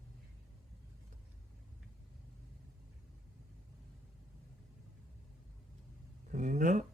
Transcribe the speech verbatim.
No.